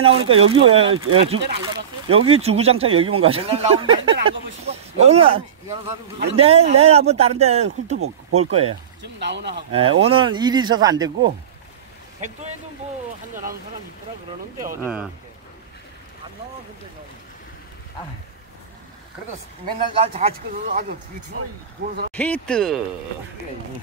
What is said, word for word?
나오니까 여기 예, 예, 주, 여기 주구장창 여기만 가죠. 오늘 내일 내일 한번 다른데 훑어볼 거예요. 지금 나오나 하고. 예, 오늘 일이 있어서 안 되고. 백도에도 뭐 한잔 하는 사람 있더라 그러는데 어디. 예. 안 나와 근데 너. 아, 그래도 맨날 날 잘 찍어서 아주 좋은 사람. 히트.